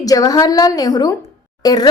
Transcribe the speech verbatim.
జవహర్లాల్ నెహ్రూ, ఎర్ర